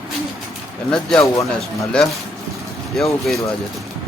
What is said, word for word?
નથી જવું ઓનેસ્ટમાં લે એવું કર્યું આજે.